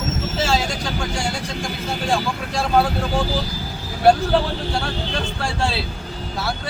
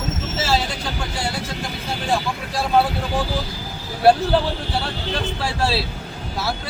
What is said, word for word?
Election ಪಕ್ಷ election commissioner ಮೇಲೆ ಅಪಪ್ರಚಾರ ಮಾಡೋದಿರಬಹುದು, ಇವೆಲ್ಲವನ್ನು ಜನ ಸ್ವೀಕರಿಸ್ತಾ ಇದ್ದಾರೆ. ಕಾಂಗ್ರೆಸ್